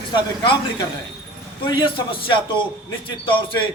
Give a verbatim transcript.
दिशा में काम नहीं कर रहे हैं, तो ये समस्या तो निश्चित तौर से